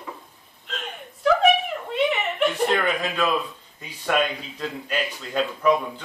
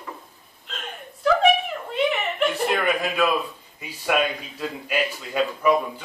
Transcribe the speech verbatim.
Stop making it weird. Is there a hint of he's saying he didn't actually have a problem?